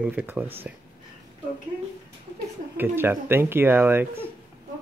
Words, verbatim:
Move it closer. Okay. Good job. Thank you, Alex.